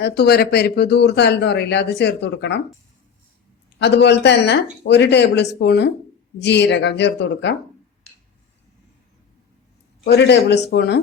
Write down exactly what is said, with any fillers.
തുവരപ്പരിപ്പ് ദൂർത്താൽ എന്ന് പറയില്ല, അത് ചേർത്ത് കൊടുക്കണം. അതുപോലെ തന്നെ ഒരു ടേബിൾ സ്പൂണ് ജീരകം ചേർത്ത് കൊടുക്കാം. ഒരു ടേബിൾ സ്പൂണ്